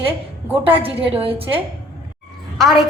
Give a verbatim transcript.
গোটা জিরে রয়েছে, আর